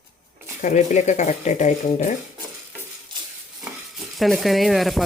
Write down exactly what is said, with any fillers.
കറിവേപ്പിലയൊക്കെ കറക്റ്റായിട്ടായിട്ടുണ്ട്. തണുക്കാനായി വേറെ